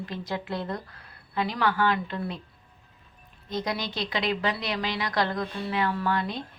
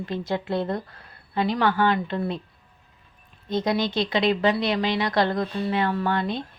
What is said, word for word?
అనిపించట్లేదు అని మహా అంటుంది. ఇక నీకు ఇక్కడ ఇబ్బంది ఏమైనా కలుగుతుందా అమ్మా అని